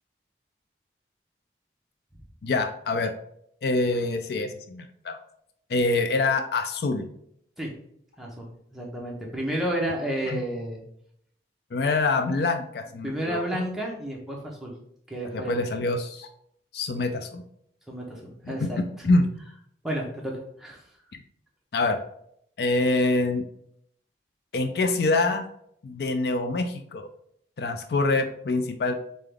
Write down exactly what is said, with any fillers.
Ya, a ver. Eh, sí, ese sí me lo claro. Eh, era azul. Azul, exactamente. Primero era, eh, Primero era blanca, si no me primero era equivoco. blanca y después fue azul, que Después le fue salió su, su meta azul. su meta azul. Exacto. Bueno, te toca. A ver. eh, ¿En qué ciudad de Nuevo México transcurre principal